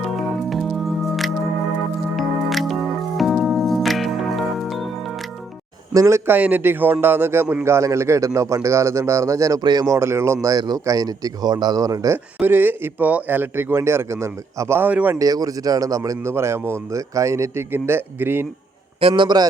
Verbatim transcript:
നിങ്ങൾ kinetic Honda എന്നൊക്കെ മുൻകാലങ്ങളിൽ കേട്ടിട്ടുണ്ടാവും. പണ്ട് കാലത്ത് ഉണ്ടായിരുന്ന ജനപ്രിയ മോഡലുകളിൽ ഒന്നായിരുന്നു കൈനറ്റിക് ഹോണ്ട എന്ന് പറഞ്ഞിട്ട്. ഇവർ ഇപ്പോൾ ഇലക്ട്രിക് വണ്ടി ഇറക്കുന്നുണ്ട്. അപ്പോൾ ആ ഒരു വണ്ടിയെ കുറിച്ചിട്ടാണ് നമ്മൾ ഇന്ന് പറയാൻ പോകുന്നത്. കൈനറ്റിക്കിൻ്റെ ഗ്രീൻ എന്ന ബ്രാൻഡ്